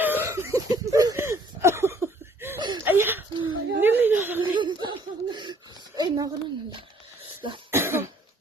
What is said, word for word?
Ayan. Hindi mo nakakita. Ay, naku na.